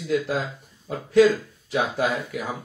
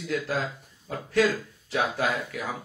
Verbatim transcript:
देता है और फिर चाहता है कि हम